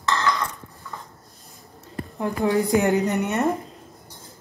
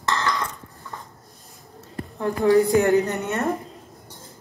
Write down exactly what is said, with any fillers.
और थोड़ी सी हरी धनिया।